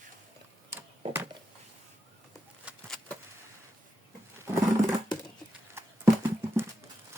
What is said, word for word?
(no speech)